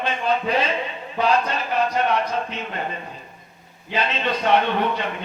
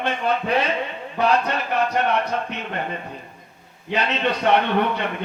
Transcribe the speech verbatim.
बादल काछल आछल तीन बहने थे, यानी जो सारू रूप चंद